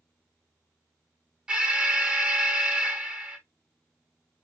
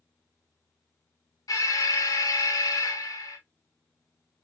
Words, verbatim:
(no speech)